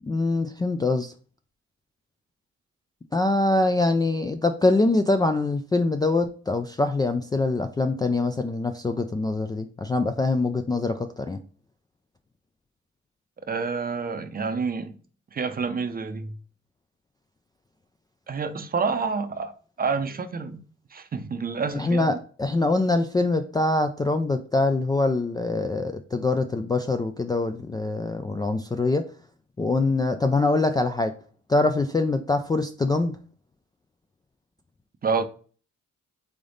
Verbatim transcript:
مم، فهمت قصدي. آه يعني طب كلمني طيب عن الفيلم دوت، او اشرح لي امثله لافلام تانية مثلا لنفس وجهه النظر دي عشان ابقى فاهم وجهه نظرك اكتر يعني. آه يعني في افلام ايه زي دي؟ هي الصراحه انا مش فاكر للاسف يعني. احنا احنا قلنا الفيلم بتاع ترامب بتاع اللي هو ال- آه، تجارة البشر وكده وال- آه، والعنصرية. وقلنا طب انا اقول لك على حاجة. تعرف الفيلم بتاع فورست جامب؟ اه